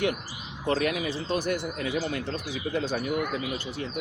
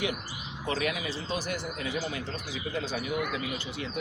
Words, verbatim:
Corrían en ese entonces, en ese momento, los principios de los años de mil ochocientos.